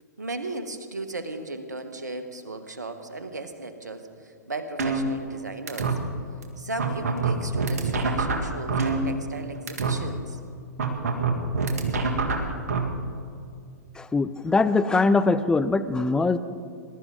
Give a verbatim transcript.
Many institutes arrange internships, workshops, and guest lectures by professional designers. Some even take students to fashion shows and textile exhibitions. Oh, that's the kind of explore, but must